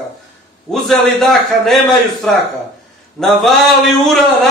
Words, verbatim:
Uzeli daha, nemaju straha. Navali ura